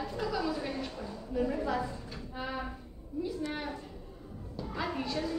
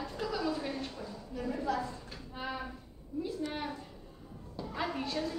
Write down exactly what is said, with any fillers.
А ты в какой музыкальной школе? Номер двадцать. А, не знаю. А ты чем занимаешься?